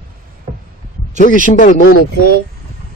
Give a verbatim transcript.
저기 신발을 넣어놓고